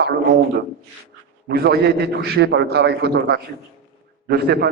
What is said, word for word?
par le monde, vous auriez été touché par le travail photographique de Stéphane